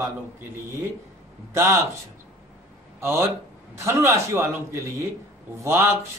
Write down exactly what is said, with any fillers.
वालों के लिए दा अक्षर और धनु राशि वालों के लिए वा अक्षर